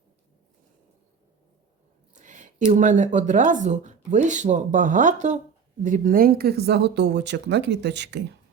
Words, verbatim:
І в мене одразу вийшло багато дрібненьких заготовочок на квіточки.